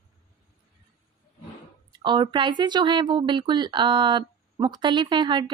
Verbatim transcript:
और प्राइसेस जो हैं वो बिल्कुल मुख्तलिफ हैं हर